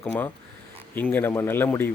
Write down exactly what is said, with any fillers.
இருக்குமா இங்கே நம்ம நல்ல முடி